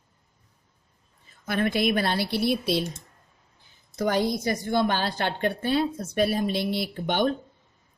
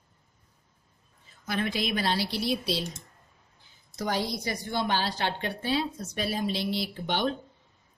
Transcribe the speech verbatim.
और हमें चाहिए बनाने के लिए तेल। तो आइए इस रेसिपी को हम बनाना स्टार्ट करते हैं। सबसे पहले हम लेंगे एक बाउल,